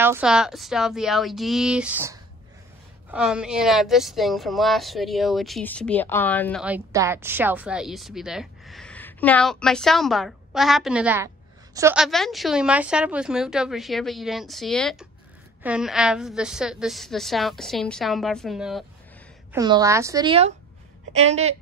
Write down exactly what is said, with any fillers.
I also still have the L E Ds. Um, and I have this thing from last video, which used to be on, like, that shelf that used to be there. Now, my soundbar, what happened to that? So, eventually, my setup was moved over here, but you didn't see it. And I have this, this the sound, same soundbar from the, from the last video. And it